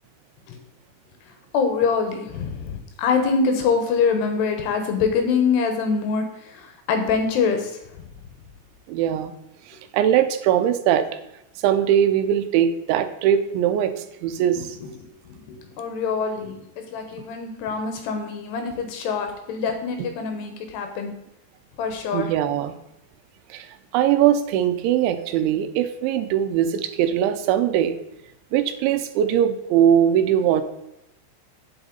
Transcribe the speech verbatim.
Oh, really? I think it's hopefully remember it has a beginning as a more adventurous. Yeah. And let's promise that someday we will take that trip, no excuses. Oh, really? It's like even promise from me, even if it's short, we're definitely gonna make it happen. For sure. Yeah. I was thinking actually, if we do visit Kerala someday, which place would you go? Would you want?